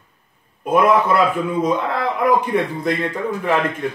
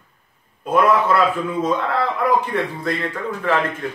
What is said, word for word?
Ohoro wa corruption ugo ara ara okire thutha-ini ta riu ndirandikire